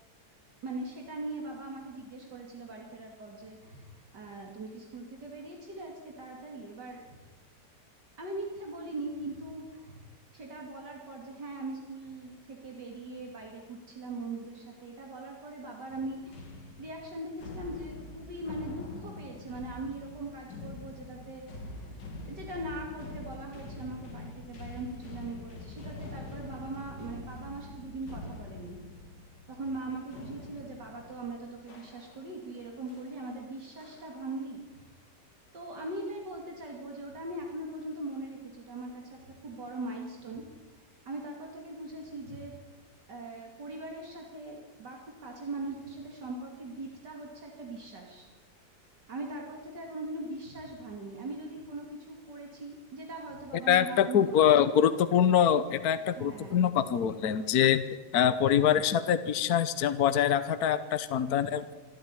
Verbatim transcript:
মানে সেটা নিয়ে বাবা আমাকে জিজ্ঞেস করেছিল বাড়ি ফেরার পর যে তুমি কি স্কুল থেকে বেরিয়েছিলে আজকে তাড়াতাড়ি। এবার আমি মিথ্যে বলিনি, কিন্তু সেটা বলার পর যে হ্যাঁ আমি স্কুল থেকে বেরিয়ে বাইরে ঘুরছিলাম বন্ধুদের সাথে, এটা বলার পরে বাবার আমি রিয়াকশন দেখেছিলাম যে খুবই মানে দুঃখ পেয়েছে। মানে আমি এরকম কাজ করবো যেটাতে যেটা না করতে বলা হয়েছে আমাকে বাড়ি থেকে বাইরে, আমি কিছু জানি করেছি সেটাতে। তারপরে বাবা মা মানে বাবা আমার সাথে দুদিন কথা বলেনি। তখন মা আমাকে বুঝিয়েছিল যে বাবা তো আমরা তো তোকে বিশ্বাস করি, তুই এরকম করলি, আমাদের বিশ্বাসটা ভাঙলি। তো আমি এটাই বলতে চাইবো যে ওটা আমি এখনো পর্যন্ত মনে রেখেছি, এটা আমার কাছে একটা খুব বড় মাইলস্টোন। আমি তারপর থেকে বুঝেছি যে পরিবারের সাথে বা খুব কাছের মানুষদের সাথে সম্পর্কের ভিতটা হচ্ছে একটা বিশ্বাস। আমি তারপর থেকে আর কোনোদিনও বিশ্বাস ভাঙিনি। আমি যদি কোনো কিছু করেছি যেটা হয়তো, এটা একটা খুব গুরুত্বপূর্ণ এটা একটা গুরুত্বপূর্ণ কথা বললেন যে পরিবারের সাথে বিশ্বাস বজায় রাখাটা একটা সন্তানের